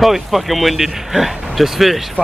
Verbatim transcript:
Probably fucking winded. Just finished.